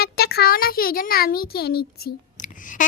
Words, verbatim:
একটা খাও না, সেই জন্য আমি খেয়ে নিচ্ছি।